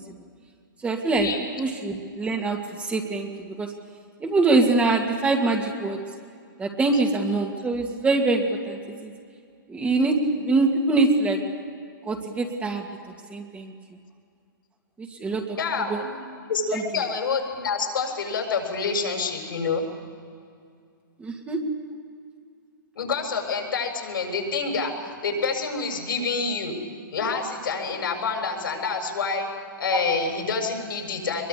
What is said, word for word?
So I feel like people should learn how to say thank you because even though it's in our the five magic words, that thank you is among. So it's very, very important. It is you need, you need people need to like cultivate that habit of saying thank you, which a lot of people don't Yeah, this don't thank you do. and my whole thing has caused a lot of relationship, you know. Because of entitlement, they think that the person who is giving you he has it uh, in abundance, and that's why uh, he doesn't need it, and